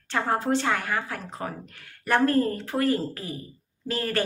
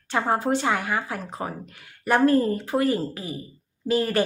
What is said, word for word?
เฉพาะผู้ชาย ห้าพัน คนแล้วมีผู้หญิงอีกมีเด็ก